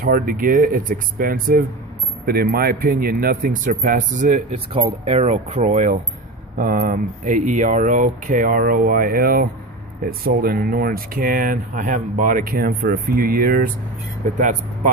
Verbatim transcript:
hard to get, it's expensive, but in my opinion nothing surpasses it. It's called Aerokroil, um, A E R O K R O I L. It's sold in an orange can. I haven't bought a can for a few years, but that's